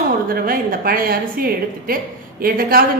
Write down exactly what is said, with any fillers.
ஒரு தடவை இந்த பழைய அரிசியை எடுத்துட்டு எதுக்காவது